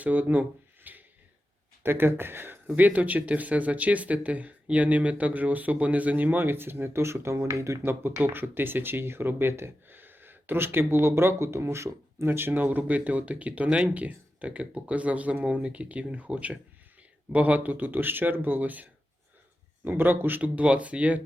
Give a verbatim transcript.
все одно. Так як виточити, все зачистити, я ними також особо не займаюся, не то, що там вони йдуть на поток, що тисячі їх робити. Трошки було браку, тому що починав робити отакі тоненькі, так як показав замовник, який він хоче. Багато тут ощербилось. Ну, браку штук двадцять є.